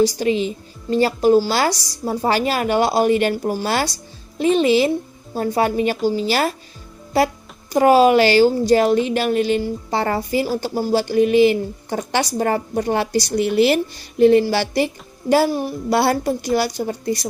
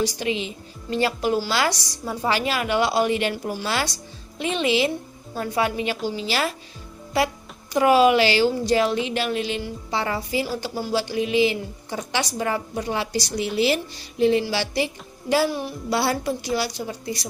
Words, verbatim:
industri. Minyak pelumas, manfaatnya adalah oli dan pelumas. Lilin, manfaat minyak buminya petroleum jelly dan lilin parafin untuk membuat lilin. Kertas berlapis lilin, lilin batik, dan bahan pengkilat seperti